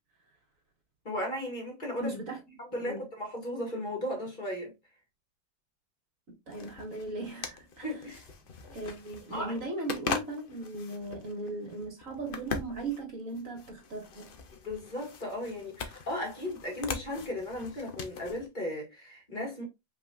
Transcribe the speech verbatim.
هو انا يعني ممكن اقول مش إن بتحكي. الحمد لله كنت محظوظة في الموضوع ده شوية. طيب الحمد لله. آه، يعني دايما تقول بقى ان ان ان اصحابك دول هم عيلتك اللي انت بتختارها. بالظبط اه يعني اه اكيد اكيد مش هنكر ان انا ممكن اكون قابلت ناس